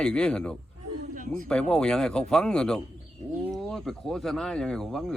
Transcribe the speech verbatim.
อีกเด้อสนุกมึงไปเว้าหยังให้เขาฟังสนุกโอ้ยไปโฆษณาหยังให้เขาฟัง